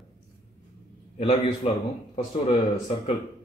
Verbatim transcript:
எல்லாருக்கும் யூஸ்ஃபுல்லாக இருக்கும். ஃபஸ்ட்டு ஒரு சர்க்கிள்